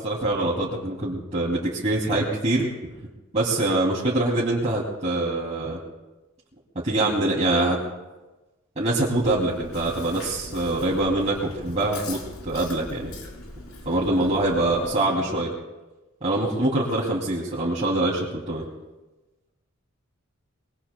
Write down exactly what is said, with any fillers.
صراحة فيها غلطات، ممكن بت- بتكسبيرينس حاجات كتير. بس آه، مشكلتها الوحيدة إن أنت هت آه، هتيجي عند يعني هت- الناس هتموت قبلك، أنت هتبقى ناس آه، قريبة منك وبتحبها هتموت قبلك يعني. فبرضه الموضوع هيبقى صعب شوية. أنا ممكن ممكن أختار خمسين الصراحة، مش هقدر أعيش تلتمية.